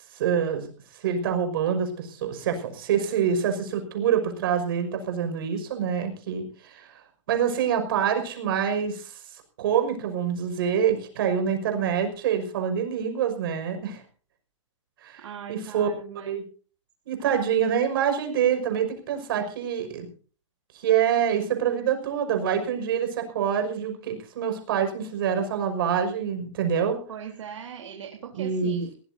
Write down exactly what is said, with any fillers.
se, se ele está roubando as pessoas, se, a, se, esse, se essa estrutura por trás dele está fazendo isso, né? Que, mas assim, a parte mais cômica, vamos dizer, que caiu na internet, é ele falando em línguas, né? Ai, E foi. cara, mas. E tadinho, né? A imagem dele também tem que pensar que, que é isso é pra vida toda. Vai que um dia ele se acorde e diga o que que os meus pais me fizeram essa lavagem, entendeu? Pois é, ele é porque E assim,